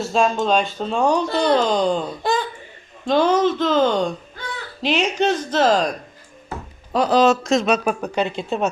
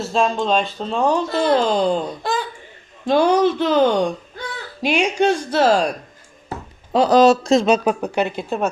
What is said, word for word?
Kızdan bulaştı. Ne oldu? Ne oldu? Niye kızdın? Aa kız bak bak bak harekete bak.